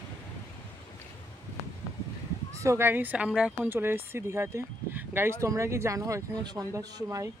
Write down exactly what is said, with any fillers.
So guys আমরা এখন চলে এসেছি দীঘাতে। গাইস তোমরা কি জানো এখানে সন্ধ্যার সময়